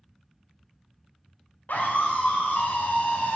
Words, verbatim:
(no speech)